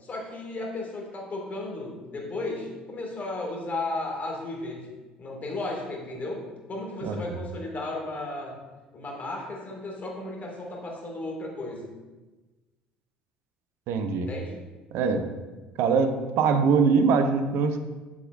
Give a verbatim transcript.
Só que a pessoa que tá tocando depois começou a usar azul e verde. Não tem lógica, entendeu? Como que você vai Aham. consolidar uma, uma marca sendo que a sua comunicação tá passando outra coisa? Entendi. Entende? É, o cara pagou ali, imagina,